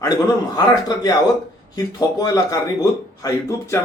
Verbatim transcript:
आणि म्हणून महाराष्ट्रातली आवक ही थोपवायला कारणीभूत हा युट्यूब चॅनल